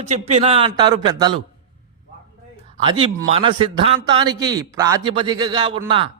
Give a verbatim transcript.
చెప్పినా అంటారు పెద్దలు. అది మన సిద్ధాంతానికి ప్రాతిపదికగా ఉన్న